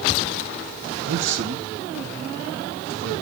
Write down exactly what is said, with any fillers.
Listen.